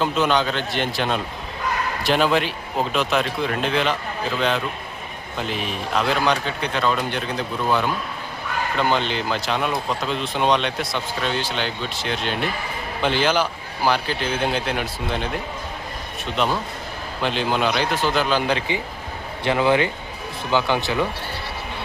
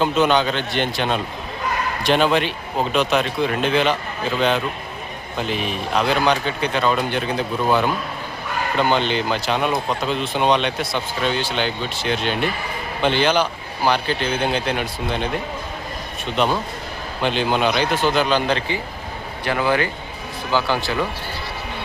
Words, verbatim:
Welcome to Nagaraj GN channel. జనవరి ఒకటో తారీఖు రెండు వేల ఇరవై ఆరు మళ్ళీ అవేర్ మార్కెట్కి అయితే రావడం జరిగింది గురువారం. ఇక్కడ మళ్ళీ మా ఛానల్ కొత్తగా చూస్తున్న వాళ్ళైతే సబ్స్క్రైబ్ చేసి లైక్ కొట్టి షేర్ చేయండి. మళ్ళీ ఇలా మార్కెట్ ఏ విధంగా అయితే నడుస్తుంది అనేది చూద్దాము. మళ్ళీ మన రైతు సోదరులందరికీ జనవరి శుభాకాంక్షలు.